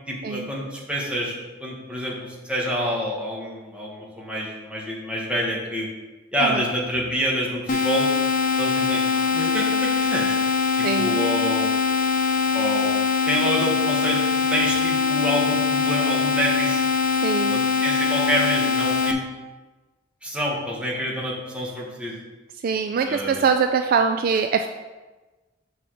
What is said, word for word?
tipo, eh, É. quando dispensas, quando, por exemplo, se disseres a al- algum, alguma pessoa mais, mais, mais velha que já andas Uhum. na terapia, andas no psicólogo, eles dizem, "Ah, mas o que é, que o que é que tu tens? Tipo, Sim. ou, ou tem logo aquele preconceito que tu tens tipo algum problema, algum déficit, uma Sim. deficiência qualquer mesmo, não tipo depressão, que eles nem acreditam na depressão se for preciso. Sim. Muitas Eh, pessoas até falam que é